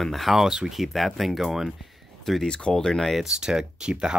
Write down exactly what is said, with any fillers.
In the house, we keep that thing going through these colder nights to keep the house